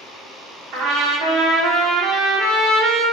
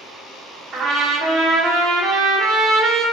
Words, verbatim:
(no speech)